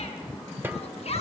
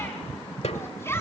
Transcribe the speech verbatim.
(no speech)